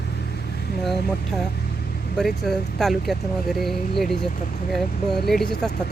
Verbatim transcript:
मोठा बरेच तालुक्यातून वगैरे लेडीज येतात, सगळ्या ब लेडीजच असतात